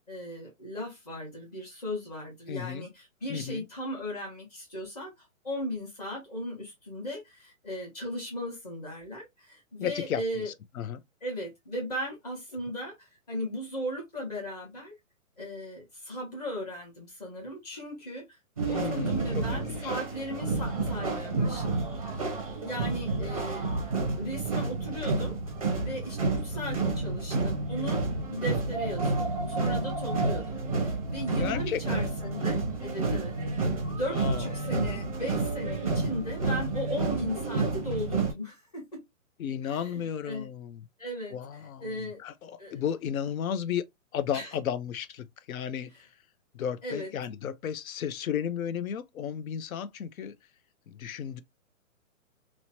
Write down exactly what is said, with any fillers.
eee, laf vardır, bir söz vardır. Hı hı. Yani bir Hı hı. şeyi tam öğrenmek istiyorsan on bin saat onun üstünde, eee, çalışmalısın derler ve, Pratik eee yapmalısın. Hı hı. Evet ve ben aslında, hani, bu zorlukla beraber, eee, sabrı öğrendim sanırım. Çünkü oturdum ve ben saatlerimi sa saymaya başladım. Yani, eee, resme oturuyordum ve, işte, üç saat çalıştım. Onu deftere yazıyordum. Sonra da topluyordum ve yıllar Gerçekten mi? içerisinde Evet, evet. dört buçuk A! sene, beş sene içinde ben o on bin saati doldurdum. Eee İnanmıyorum. Evet. Wow! Eee, O eee bu inanılmaz bir ada adanmışlık. Yani dört be Evet. yani dört beş se sürenin bir önemi yok. on bin saat çünkü düşündü